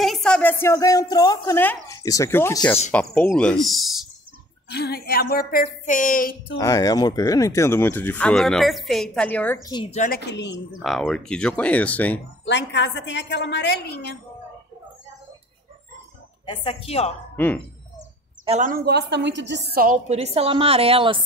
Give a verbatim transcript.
Quem sabe assim eu ganho um troco, né? Isso aqui Oxi. O que, que é? Papoulas? É amor perfeito. Ah, é amor perfeito? Eu não entendo muito de flor, amor não. Amor perfeito, ali, a orquídea, olha que lindo. Ah, a orquídea eu conheço, hein? Lá em casa tem aquela amarelinha. Essa aqui, ó. Hum. Ela não gosta muito de sol, por isso ela amarela.